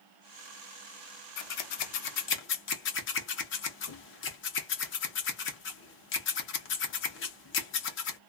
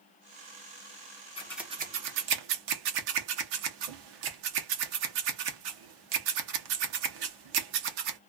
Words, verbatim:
(no speech)